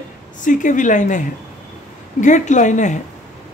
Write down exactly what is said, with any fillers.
सी के वी लाइनें हैं, गेट लाइनें हैं।